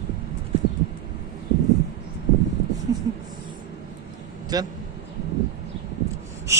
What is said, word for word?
Chan.